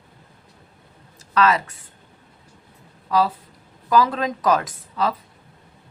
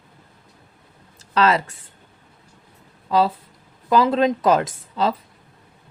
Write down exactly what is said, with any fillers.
arcs of congruent chords of